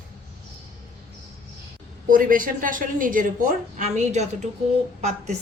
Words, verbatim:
পরিবেশনটা আসলে নিজের উপর, আমি যতটুকু পারতেছি